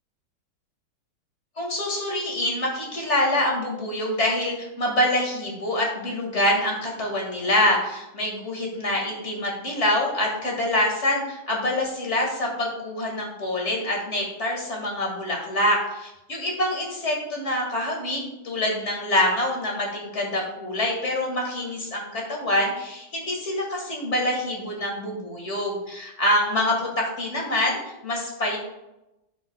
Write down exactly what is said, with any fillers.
Kung susuriin, makikilala ang bubuyog dahil mabalahibo at bilugan ang katawan nila. May guhit na itim at dilaw at kadalasan abala sila sa pagkuha ng pollen at nectar sa mga bulaklak. Yung ibang insekto na kahawig tulad ng langaw na matingkad ang kulay pero makinis ang katawan, hindi sila kasing balahibo ng bubuyog. Ang mga putakti naman, mas pay